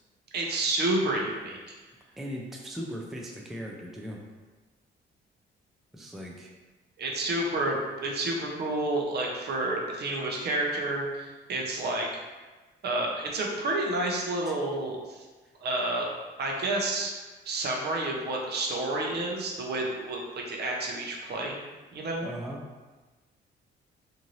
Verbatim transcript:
It's super unique. And it super fits the character too. It's like It's super it's super cool, like for the theme of his character. It's like uh it's a pretty nice little uh I guess summary of what the story is, the way that, what, like the acts of each play, you know? uh-huh.